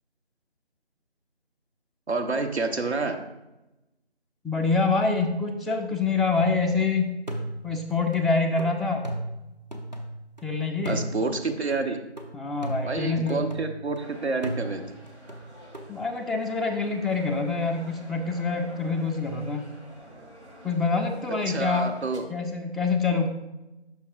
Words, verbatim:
और भाई क्या चल रहा है? बढ़िया भाई। कुछ चल कुछ नहीं रहा भाई, ऐसे ही कोई स्पोर्ट की तैयारी कर रहा था, खेलने की। स्पोर्ट्स की तैयारी? हाँ भाई। भाई कौन से स्पोर्ट्स की तैयारी कर रहे थे? भाई मैं टेनिस वगैरह खेलने की तैयारी कर रहा था यार, कुछ प्रैक्टिस वगैरह करने की कोशिश कर रहा था। कुछ बता सकते हो भाई? अच्छा, क्या तो कैसे कैसे चलूं?